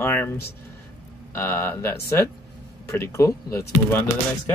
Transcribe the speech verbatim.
arms. Uh, that said, pretty cool. Let's move on to the next guy.